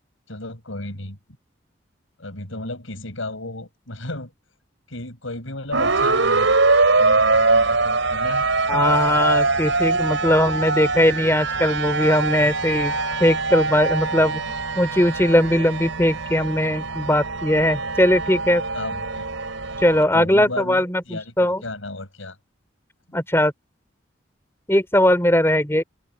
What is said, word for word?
चलो कोई नहीं। अभी तो मतलब किसी का वो मतलब कि कोई भी मतलब अच्छा नहीं है, कोई मूवी वगैरह तो है ना। हाँ, किसी को मतलब हमने देखा ही नहीं आजकल मूवी। हमने ऐसे ही फेंक कर बा- मतलब ऊंची ऊंची लंबी लंबी फेंक के हमने बात किया है। चलिए ठीक है। हाँ भाई। चलो अगली अगला बार सवाल मतलब मैं तैयारी पूछता हूँ। करके आना और क्या। अच्छा, एक सवाल मेरा रह गया।